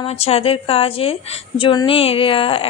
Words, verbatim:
আমার ছাদের কাজের জন্য এরা